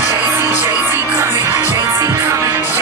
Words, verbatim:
J T, J T coming, J T coming.